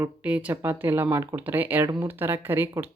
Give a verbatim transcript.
ರೊಟ್ಟಿ ಚಪಾತಿ ಎಲ್ಲ ಮಾಡಿಕೊಡ್ತಾರೆ. ಎರಡು ಮೂರು ಥರ ಕರಿ ಕೊಡ್ತಾರೆ.